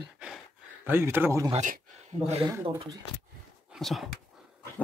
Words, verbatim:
भाइ भित्र त बहुत गुफा थियो। अच्छा